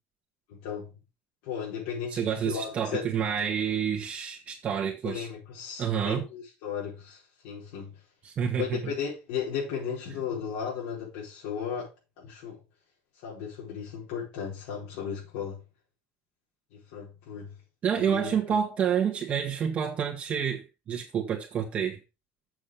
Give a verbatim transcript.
Então, pô, Você independente, gosta sei desses lá, se tópicos é mais históricos. polêmicos, Aham. polêmicos históricos, sim, sim. Pô, independente, independente do, do lado, né, da pessoa, acho saber sobre isso importante, sabe? Sobre a escola de Frankfurt. Não, eu acho E importante, eu acho importante. Desculpa, te cortei.